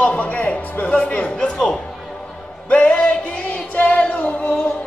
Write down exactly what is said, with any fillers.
Oke, let's go. Bagi celubu